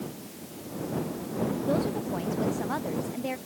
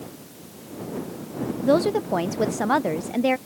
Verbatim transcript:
Those are the points with some others, and they're